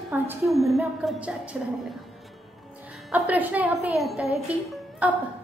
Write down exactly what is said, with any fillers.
पाँच की उम्र में आपका बच्चा अच्छा रहने लगा। अब प्रश्न यहाँ पे आता है कि अब